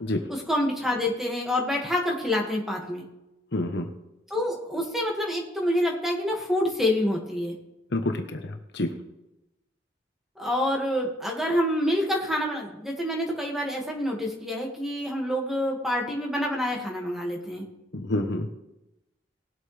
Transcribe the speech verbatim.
जी। उसको हम बिछा देते हैं और बैठा कर खिलाते हैं पात में। हुँ, हुँ। तो उससे मतलब एक तो मुझे लगता है कि ना फूड सेविंग होती है। बिल्कुल ठीक कह रहे हैं आप। जी। और अगर हम मिलकर खाना बना जैसे मैंने तो कई बार ऐसा भी नोटिस किया है कि हम लोग पार्टी में बना-बनाया खाना मँगा लेते हैं। हुँ, हुँ।